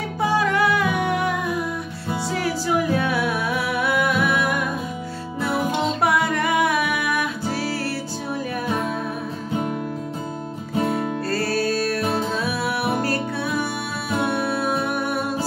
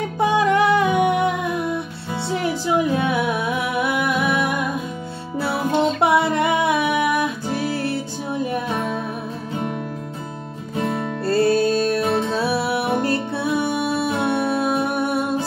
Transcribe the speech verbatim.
Parar de te olhar, não vou parar de te olhar. Eu não me canso